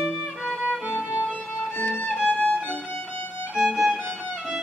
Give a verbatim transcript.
(no speech)